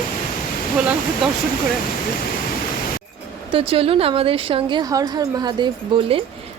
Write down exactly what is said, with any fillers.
ভোলানাথের দর্শন করে আসবে। তো চলুন আমাদের সঙ্গে হর হর মহাদেব বলে